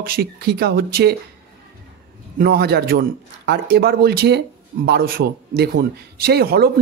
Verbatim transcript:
শিক্ষিকা হচ্ছে ন হাজার জন, আর এবার বলছে বারোশো। দেখুন সেই হলফ